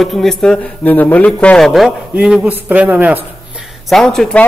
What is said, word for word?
който наистина не намали колаба и не го спре на място. Само че това